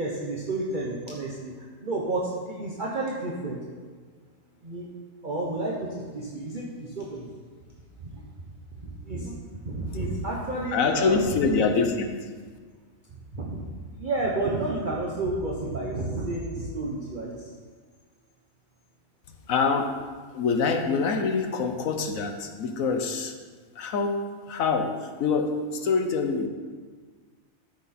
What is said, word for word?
Yes, in the storytelling, honestly. No, but it is actually different. Ye- Or will I put it this way? Is it is open? It's it's I actually actually feel they are uh, different. yeah, but you know you can also gossip by saying stories, right? Um, will I will I really concur to that? Because how how because storytelling